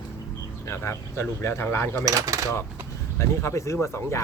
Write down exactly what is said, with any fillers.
นะครับสรุปแล้วทางร้านเขาไม่รับผิดชอบอันนี้เขาไปซื้อมาสองอย่าง